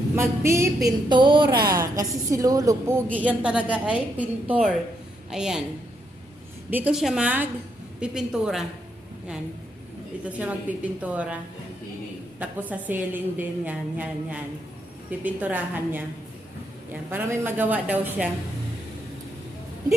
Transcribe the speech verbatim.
magpipintura. Kasi si Lolo, pugi yan talaga ay pintor. Ayan. Dito siya magpipintura. Yan. Dito siya magpipintura. Tapos sa ceiling din yan. Yan, yan. Pipinturahan niya. Yan. Para may magawa daw siya.